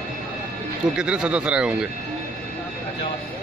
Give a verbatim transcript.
तो कितने सदस्य आए होंगे?